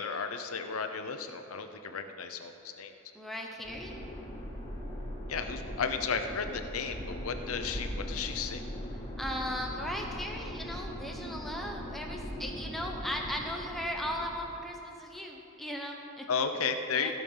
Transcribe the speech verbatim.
Other artists that were on your list? I don't I don't think I recognize all those names. Mariah Carey? Yeah, who's I mean, so I've heard the name, but what does she what does she sing? Um, Mariah Carey, you know, Vision of Love. Every, you know, I, I know you heard All I Want for Christmas Is You, you know. Oh, okay, there you